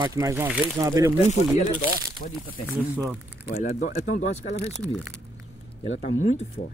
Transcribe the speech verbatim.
Aqui mais uma vez, é uma abelha muito linda. Ela é dócil, pode ir pra pertinho. Olha, ela é tão dócil que ela vai sumir. Ela tá muito forte.